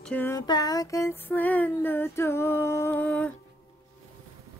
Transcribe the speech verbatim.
Turn back and slam the door.